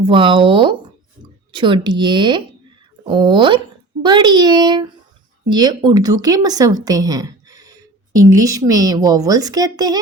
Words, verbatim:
Wow छोटी ए और बड़ी ए, ये उर्दू के मसवते हैं। इंग्लिश में वॉवल्स कहते हैं